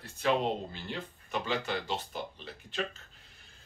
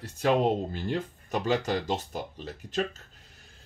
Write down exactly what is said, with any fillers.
изцяло алуминиев, таблета е доста лекичък